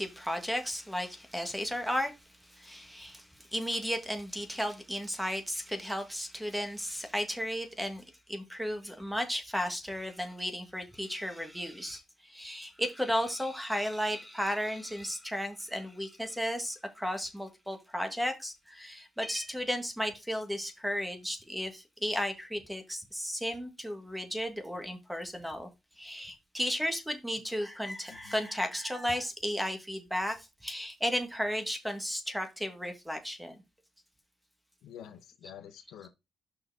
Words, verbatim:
projects like essays or art. Immediate and detailed insights could help students iterate and improve much faster than waiting for teacher reviews. It could also highlight patterns in strengths and weaknesses across multiple projects, but students might feel discouraged if A I critics seem too rigid or impersonal. Teachers would need to cont- contextualize A I feedback and encourage constructive reflection. Yes, that is correct.